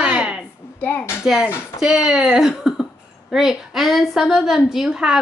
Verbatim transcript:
Dance. Dance. Dance. Two. Three. And then some of them do have